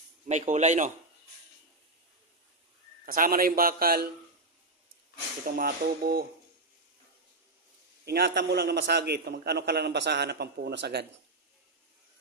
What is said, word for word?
may kulay, no? Kasama na yung bakal, itong mga tubo. Ingatan mo lang na masagit, mag-ano ka lang ng basahan na pampunas agad.